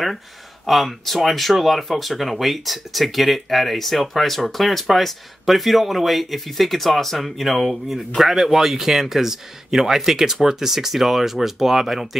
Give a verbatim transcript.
Um, so I'm sure a lot of folks are going to wait to get it at a sale price or a clearance price. But if you don't want to wait, if you think it's awesome, you know, you know, grab it while you can, because, you know, I think it's worth the sixty dollars, whereas Blob, I don't think